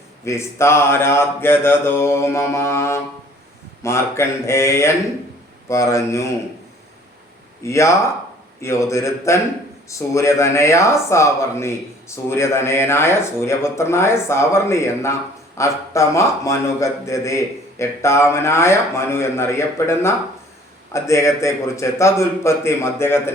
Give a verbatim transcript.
വിസ്താരാദ്ഗതോ മമ. മാർക്കണ്ഡേയൻ പറഞ്ഞു, യാ യോതിരുത്തൻ സൂര്യതനയാ സാവർണി, സൂര്യതനയനായ സൂര്യപുത്രനായ സാവർണി എന്ന അഷ്ടമ മനുഗദ്യതേ, എട്ടാമനായ മനു എന്നറിയപ്പെടുന്ന അദ്ദേഹത്തെ കുറിച്ച് തതുൽപ്പത്തി അദ്ദേഹത്തിന്